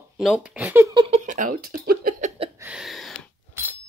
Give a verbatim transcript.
Nope. Out.